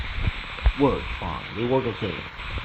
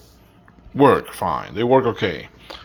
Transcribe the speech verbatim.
work fine. They work okay.